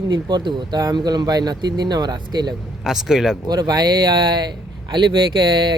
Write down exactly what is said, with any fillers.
তিন দিন পর দেবো। তা আমি বললাম ভাই না তিন দিন না, আমার আজকেই লাগবে। আজকেই লাগবে। ওরে ভাই আলি ভাইকে